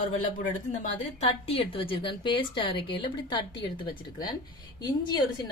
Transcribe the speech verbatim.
ஒரு வெள்ளைப்பூடு எடுத்து இந்த மாதிரி தட்டி எடுத்து வச்சிருக்கேன். பேஸ்ட் அரைக்கையில இப்படி தட்டி எடுத்து வச்சிருக்கிறேன். இஞ்சி ஒரு சின்ன